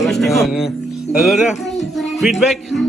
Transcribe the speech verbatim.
Allora, feedback?